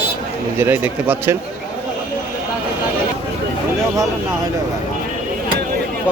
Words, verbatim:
নিজেরাই দেখতে পাচ্ছেন। হলেও ভালো, না হলেও ভালো।